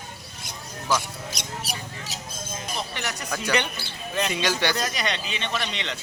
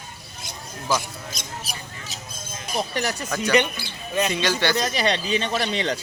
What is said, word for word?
বাহ, ককটেল আছে single single pair আছে, হ্যাঁ ডিএনএ করা মেল আছে।